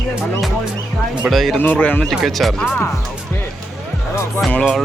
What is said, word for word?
ഇവിടെ ഇരുന്നൂറ് രൂപയാണ് ടിക്കറ്റ് ചാർജ്. നമ്മൾ